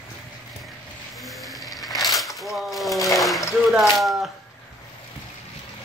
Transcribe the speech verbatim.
Wow, Judah!